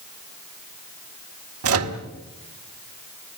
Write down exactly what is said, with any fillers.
(no speech)